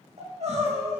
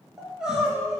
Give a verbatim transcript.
(no speech)